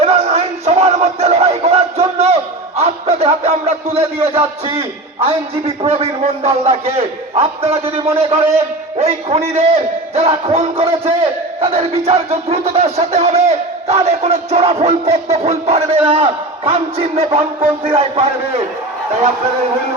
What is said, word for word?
এবং আইন সবার মধ্যে লড়াই করার জন্য আপনাদের হাতে আমরা তুলে দিয়ে যাচ্ছি আইনজীবী প্রবীণ মন্ডলদাকে। আপনারা যদি মনে করেন ওই খুনিদের যারা খুন করেছে তাদের বিচার দ্রুততার সাথে হবে, তাহলে কোনো চোরা ফুল পদ্ম ফুল পারবে না, খাম চিহ্ন বামপন্থীরাই পারবে। তাই আপনাদের